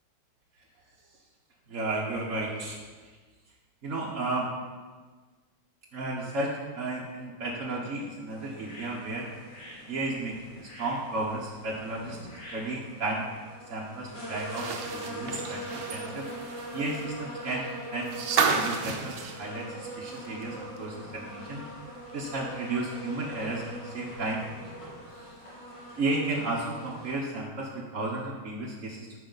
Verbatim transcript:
Yeah, you're right. You know, um, uh, research uh, in pathology is another area where A I is making strong progress. Pathologists study time samples to diagnose diseases such as cancer. A I systems can then diagnose diagnosis highlight suspicious areas of close examination. This helps reduce human errors and save time. A I can also compare samples with thousands of previous cases